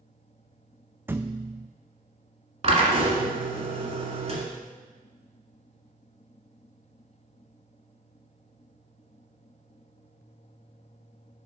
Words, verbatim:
(no speech)